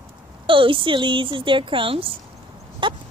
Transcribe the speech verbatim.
Oh, sillies, is there crumbs? Up.